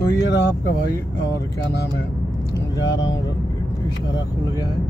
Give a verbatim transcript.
तो ये रहा आपका भाई, और क्या नाम है, जा रहा हूँ, इशारा खुल गया है।